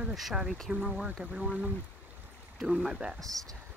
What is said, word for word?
For the shoddy camera work, everyone, I'm doing my best.